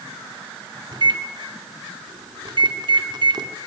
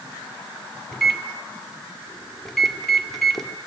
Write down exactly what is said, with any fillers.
(no speech)